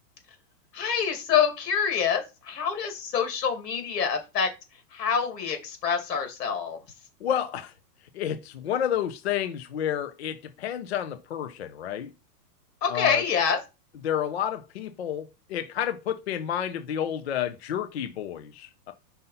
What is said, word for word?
Hi, so curious, how does social media affect how we express ourselves? Well, it's one of those things where it depends on the person, right? Uh, Okay, yes. there are a lot of people it kind of puts me in mind of the old, uh, Jerky Boys.